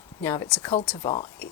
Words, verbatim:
Now if it's a cultivar, it